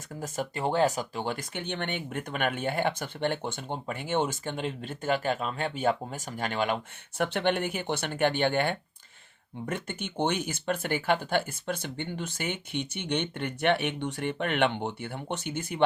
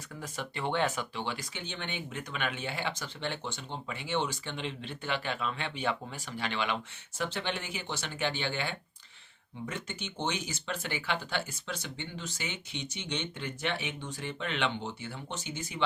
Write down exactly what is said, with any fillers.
इसके अंदर सत्य होगा या असत्य होगा। तो इसके लिए मैंने एक वृत्त बना लिया है। अब सबसे पहले क्वेश्चन को हम पढ़ेंगे और इसके अंदर इस वृत्त का क्या काम है अभी आपको मैं समझाने वाला हूँ। सबसे पहले देखिए क्वेश्चन क्या दिया गया है, वृत्त की कोई स्पर्श रेखा तथा स्पर्श बिंदु से खींची गई त्रिज्या एक दूसरे पर लंब होती है। तो हमको सीधी सी